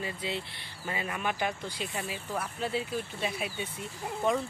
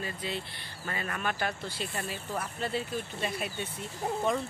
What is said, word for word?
যেই মানে নামাটা, তো সেখানে তো আপনাদেরকে একটু দেখাইতেছি। পরন্ত